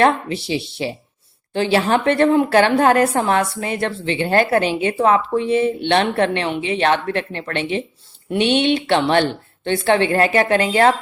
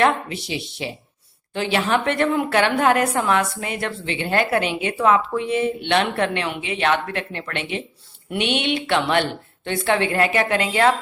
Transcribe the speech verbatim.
या विशेष्य। तो यहाँ पे जब हम कर्मधारय समास में जब विग्रह करेंगे तो आपको ये लर्न करने होंगे, याद भी रखने पड़ेंगे। नील कमल, तो इसका विग्रह क्या करेंगे आप?